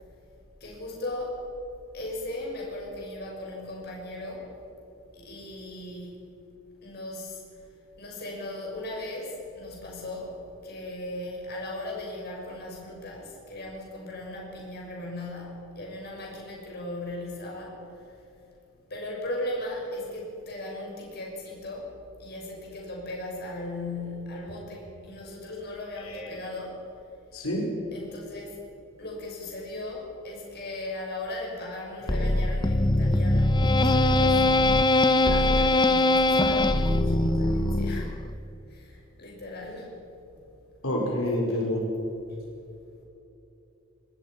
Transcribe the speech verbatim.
que justo ese, me acuerdo que yo iba con un compañero y nos, no sé, no, una vez nos pasó que a la hora de llegar con las frutas queríamos comprar una piña rebanada y había una máquina que lo realizaba, pero el problema es que te dan un ticketcito y ese ticket lo pegas al, al bote y nosotros no lo habíamos pegado. Sí. Entonces lo que sucedió es que a la hora de pagar nos regañaron en italiano. Literal. Ok, entiendo.